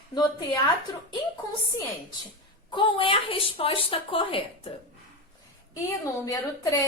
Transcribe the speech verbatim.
no teatro inconsciente. Qual é a resposta correta? E número três.